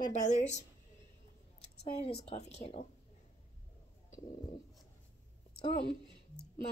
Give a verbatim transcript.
my brother's. So I had his coffee candle. Um, my